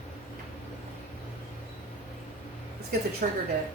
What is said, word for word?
Let's get the trigger deck.